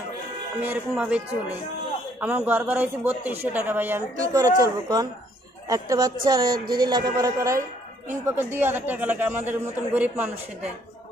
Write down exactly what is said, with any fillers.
আমি এরকমভাবে চলি। আমার ঘর ভাড়া হয়েছে বত্রিশশো টাকা ভাই, আমি কী করে চলবো কোন? একটা বাচ্চার যদি লেখাপড়া করাই তিন পক্ষে দুই হাজার টাকা লাগে আমাদের মতন গরিব মানুষের দেয়।